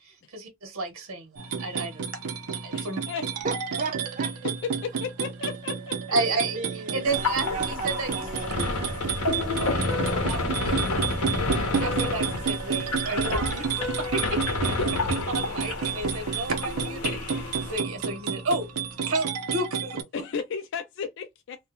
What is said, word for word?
Because he just likes saying that. I, I don't know. I, I, it is after he said that he said after that he said, wait, I don't know. I said, no, so, yeah, so he said, oh, Count Dooku. He does it again.